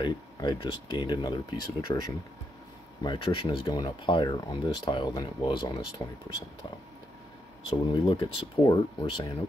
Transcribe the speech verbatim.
right, I just gained another piece of attrition. My attrition is going up higher on this tile than it was on this twenty percent tile. So when we look at support, we're saying,